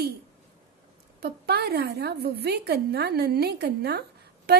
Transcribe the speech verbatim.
पप्पा रारा वव्वे कन्ना नन्हे कन्ना